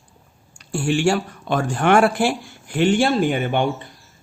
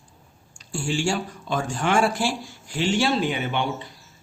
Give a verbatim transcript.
Helium. और ध्यान रखें हीलियम नियर अबाउट